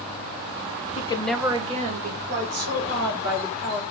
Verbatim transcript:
He could never again be quite so awed by the power